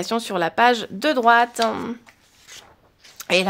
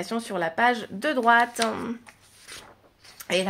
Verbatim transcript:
sur la page de droite. Et là,